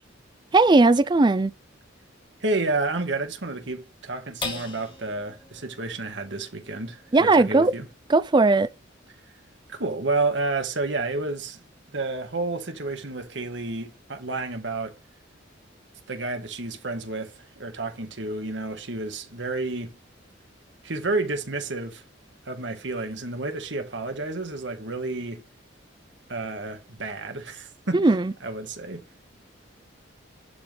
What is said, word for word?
Hey, how's it going? Hey, uh, I'm good. I just wanted to keep talking some more about the, the situation I had this weekend, if it's Yeah, okay with go you. go for it. Cool. Well, uh, so yeah, it was the whole situation with Kaylee uh, lying about the guy that she's friends with or talking to. You know, she was very, she's very dismissive of my feelings, and the way that she apologizes is like really uh, bad, Hmm. I would say.